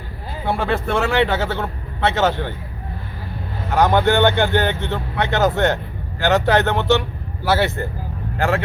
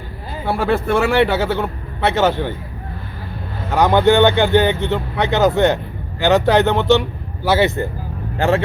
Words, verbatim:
আমরা বেচতে পারি নাই, ঢাকাতে কোনো পাইকার আসে নাই। আর আমাদের এলাকার যে এক দুজন পাইকার আছে এরা চাহিদা মতন লাগাইছে, এরা